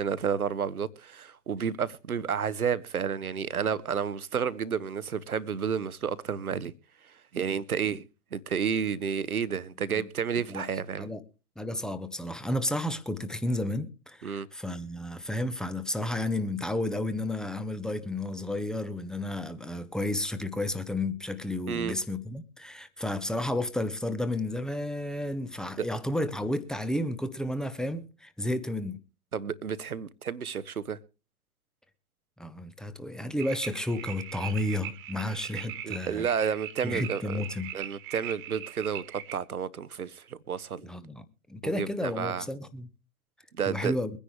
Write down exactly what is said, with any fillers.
هنا تلات أربع بيضات. وبيبقى بيبقى عذاب فعلا. يعني أنا أنا مستغرب جدا من الناس اللي بتحب البيض المسلوق أكتر من المقلي. يعني أنت إيه أنت إيه إيه ده؟ أنت جاي بتعمل إيه في لا، الحياة؟ فاهم؟ حاجة حاجة صعبة بصراحة. أنا بصراحة عشان كنت تخين زمان، مم. ف- فاهم. فأنا بصراحة يعني متعود أوي إن أنا أعمل دايت من وأنا صغير، وإن أنا أبقى كويس وشكلي كويس وأهتم بشكلي مم. وجسمي وكده. فبصراحة بفطر الفطار ده من زمان، فيعتبر اتعودت عليه من كتر ما أنا فاهم زهقت منه. طب بتحب بتحب الشكشوكة؟ اه، انت هتقول هات لي بقى الشكشوكة والطعمية مع ريحة آه، لا، لما بتعمل ريحة طماطم. لما بتعمل بيض كده وتقطع طماطم وفلفل وبصل اه، كده كده وجبنة هو بقى. بصراحة ده بيبقى ده حلو أوي.